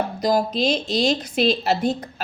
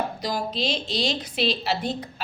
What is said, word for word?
शब्दों के एक से अधिक